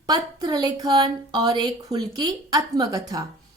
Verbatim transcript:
पत्र लेखन और एक हल्की आत्मकथा।